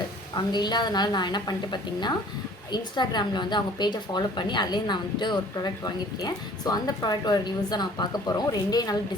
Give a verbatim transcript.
அங்கே இல்லாதனால நான் என்ன பண்ணிட்டு பார்த்திங்கன்னா இன்ஸ்டாகிராமில் வந்து அவங்க பேஜை ஃபாலோ பண்ணி அதுலேயே நான் வந்துட்டு ஒரு ப்ராடக்ட் வாங்கியிருக்கேன். ஸோ அந்த ப்ராடக்டோட ரிவ்யூஸ் தான் நான் பார்க்க போகிறோம். ரெண்டே நாள்